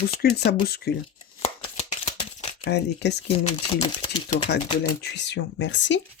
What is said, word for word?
bouscule, ça bouscule. Allez, qu'est-ce qu'il nous dit, le petit oracle de l'intuition? Merci.